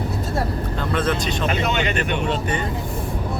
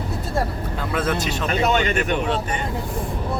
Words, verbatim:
আমরা যাচ্ছি শপিং করতে বগুড়াতে।